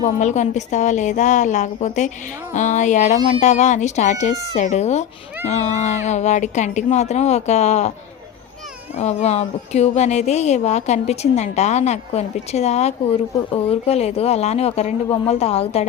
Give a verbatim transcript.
బొమ్మలు కనిపిస్తావా లేదా, లేకపోతే ఏడమంటావా అని స్టార్ట్ చేసాడు. వాడి కంటికి మాత్రం ఒక క్యూబ్ అనేది బాగా కనిపించిందంట. నాకు కనిపించేదా ఊరుకో ఊరుకోలేదు అలానే ఒక రెండు బొమ్మలు తాగుతాడు.